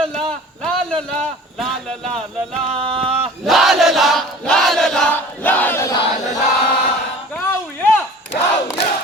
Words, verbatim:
la la la la la la la la la la la la la la la la la la